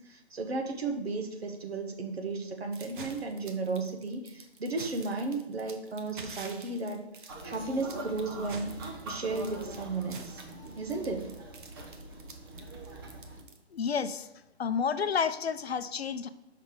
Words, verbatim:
So, gratitude based festivals encourage the contentment and generosity. They just remind, like, a society that happiness grows when shared with someone else, isn't it? Yes, uh, modern lifestyles has changed